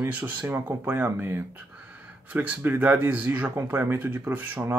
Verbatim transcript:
Isso sem um acompanhamento. Flexibilidade exige acompanhamento de profissional